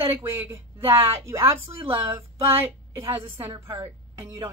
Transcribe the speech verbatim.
aesthetic wig that you absolutely love, but it has a center part and you don't